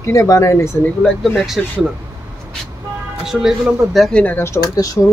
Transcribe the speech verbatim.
কিনে বানায় নিয়েছেন, এগুলো একদম এক্সেপশনাল। আসলে এগুলো আমরা দেখাই না কাস্টমারকে।